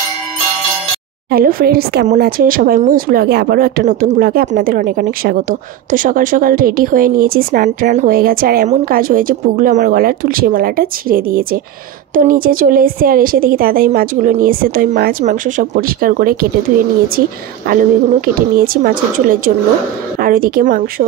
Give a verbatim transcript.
Hello friends केमन आছেন সবাই মুজ ব্লগে আবারও একটা নতুন ব্লগে আপনাদের অনেক অনেক স্বাগত। তো সকাল সকাল রেডি হয়ে নিয়েছি, স্নান টান হয়ে গেছে, আর এমন কাজ হয়েছে পুগলো আমার গলার তুলসী মালাটা ছিঁড়ে দিয়েছে। তো নিচে চলে এসেছে, আর এসে দেখি দাদাই মাছগুলো নিয়ে এসেছে। তো আমি মাছ মাংস সব পরিষ্কার করে কেটে ধুয়ে নিয়েছি, আলু বেগুনও কেটে নিয়েছি মাছের ঝোলের জন্য, আর ওইদিকে মাংস